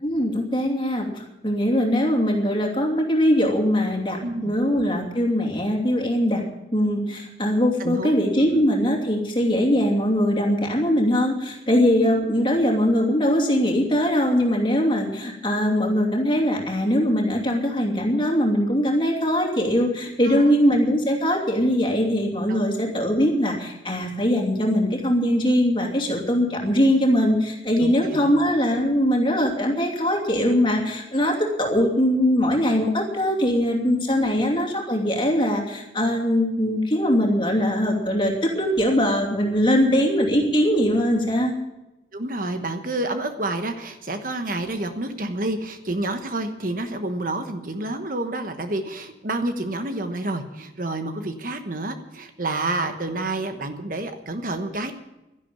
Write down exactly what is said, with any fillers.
Ừm, ô kê nha. Mình nghĩ là nếu mà mình, gọi là, có mấy cái ví dụ mà đặt nữa là kêu mẹ, kêu em đặt, ừm, ờ, vô Tình vô cái huống. vị trí của mình á, thì sẽ dễ dàng mọi người đồng cảm với mình hơn. Tại vì, ờ, đó giờ mọi người cũng đâu có suy nghĩ tới đâu, nhưng mà nếu mà, ờ, mọi người cảm thấy là, à, nếu mà mình ở trong cái hoàn cảnh đó mà mình cũng cảm thấy khó chịu, thì đương Ừm. nhiên mình cũng sẽ khó chịu như vậy, thì mọi người Đúng. sẽ tự biết là, à, phải dành cho mình cái không gian riêng và cái sự tôn trọng riêng cho mình. Tại vì Đúng nếu rồi. không á là mình rất là cảm thấy khó chịu, mà nó tích tụ, ừm, mỗi ngày một ít á, thì, ờ, sau này á nó rất là dễ là, ờ, khiến mà mình, gọi là, gọi là, tức nước vỡ bờ, mình lên tiếng, mình ý kiến nhiều hơn sao. Đúng rồi, bạn cứ ấm ức hoài đó, sẽ có ngày đó giọt nước tràn ly, chuyện nhỏ thôi thì nó sẽ bùng nổ thành chuyện lớn luôn đó, là tại vì bao nhiêu chuyện nhỏ nó dồn lại rồi. Rồi một cái việc khác nữa là từ nay á bạn cũng để cẩn thận một cái